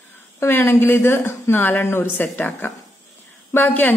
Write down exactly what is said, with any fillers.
അപ്പൊ വേണമെങ്കിൽ ഇത് നാലെണ്ണം ഒരു സെറ്റ് ആക്കാം. ബാക്കി